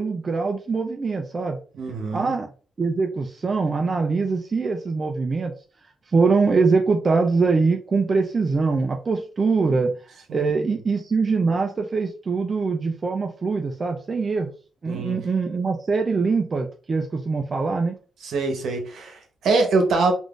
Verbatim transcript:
o grau dos movimentos, sabe? Uhum. A execução analisa se esses movimentos foram executados aí com precisão, a postura, é, e, e se o ginasta fez tudo de forma fluida, sabe? Sem erros. Um, um, uma série limpa, que eles costumam falar, né? Sei, sei. É, eu tava